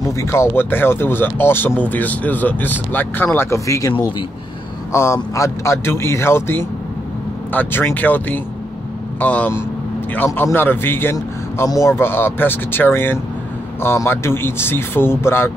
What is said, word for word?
movie called What the Health. It was an awesome movie. It's, it was a, it's like kind of like a vegan movie. Um, I, I do eat healthy. I drink healthy. Um, I'm, I'm not a vegan. I'm more of a, a pescatarian. Um, I do eat seafood, but I,